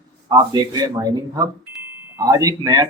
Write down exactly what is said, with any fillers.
आप देख रहे हैं माइनिंग हब। आज एक नया